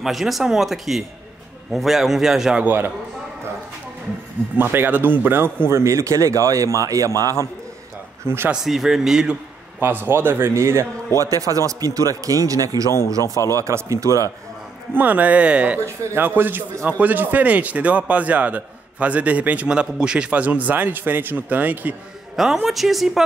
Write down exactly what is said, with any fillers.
Imagina essa moto aqui. Vamos, via vamos viajar agora. Tá. Uma pegada de um branco com vermelho, que é legal, é Yamaha. Tá. Um chassi vermelho, com as rodas vermelhas. Ou até fazer umas pinturas candy, né? Que o João, o João falou, aquelas pinturas... Mano, é... É uma coisa, é uma coisa diferente, entendeu, rapaziada? Fazer, de repente, mandar pro Bochecha fazer um design diferente no tanque. É uma motinha assim pra